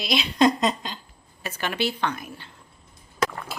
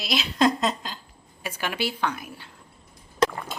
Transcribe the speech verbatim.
It's gonna be fine.